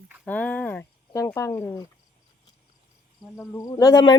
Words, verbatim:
อ่าจังปังเลยมันเรารู้แล้วทำไม